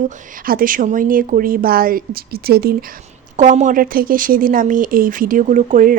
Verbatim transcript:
হাতে সময় নিয়ে করি বা যেদিন কম অর্ডার থাকে সেদিন আমি এই ভিডিওগুলো করে